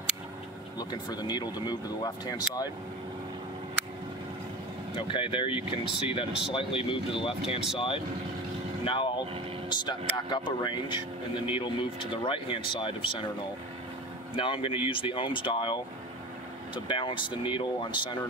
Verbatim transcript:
Looking for the needle to move to the left-hand side. Okay, there you can see that it's slightly moved to the left-hand side. Now I'll step back up a range and the needle moved to the right-hand side of center null. Now I'm going to use the ohms dial to balance the needle on center